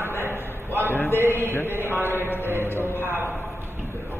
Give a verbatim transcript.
Well, I'm yeah. very, yeah. very honored uh, to have